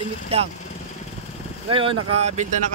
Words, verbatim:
Limit lang. Ngayon, nakabenta na